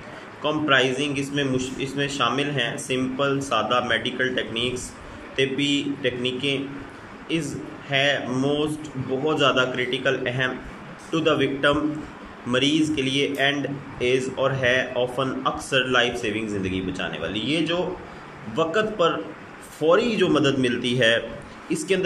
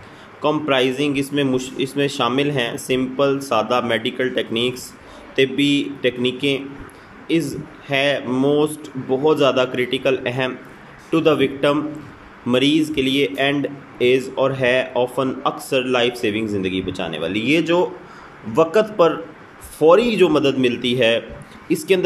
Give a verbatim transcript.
Comprising इसमें मुश इसमें शामिल हैं सिंपल सादा मेडिकल टेक्निक्स, तिब्बी टेक्निकें। इज़ है मोस्ट बहुत ज़्यादा क्रिटिकल अहम टू द विक्टिम मरीज़ के लिए एंड इज़ और है ऑफन अक्सर लाइफ सेविंग ज़िंदगी बचाने वाली। ये जो वक़्त पर फौरी जो मदद मिलती है इसके अंदर